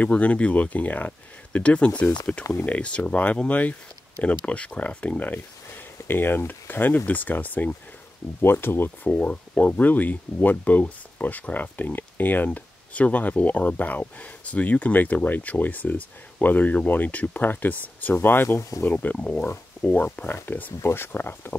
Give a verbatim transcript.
We're going to be looking at the differences between a survival knife and a bushcrafting knife, and kind of discussing what to look for, or really what both bushcrafting and survival are about, so that you can make the right choices, whether you're wanting to practice survival a little bit more or practice bushcraft a